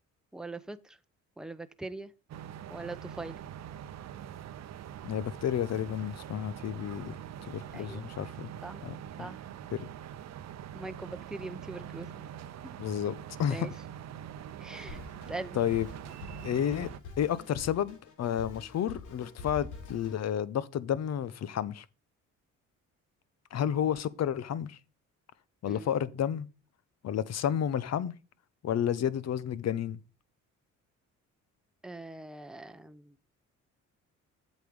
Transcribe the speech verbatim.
ولا فطر ولا بكتيريا ولا طفيلي؟ هي بكتيريا تقريبا اسمها تي بي تيبركلوز، ايوه، مش عارف ايه. صح آه، صح. بكتيريا. مايكوبكتيريوم تيوبركلوز. بالظبط. ماشي، اسألني. طيب، ايه ايه اكتر سبب آه، مشهور لارتفاع ال- ضغط الدم في الحمل؟ هل هو سكر الحمل، ولا مم. فقر الدم، ولا تسمم الحمل، ولا زيادة وزن الجنين؟ آم،